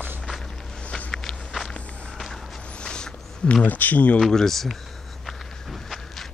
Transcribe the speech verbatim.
Çin yolu burası.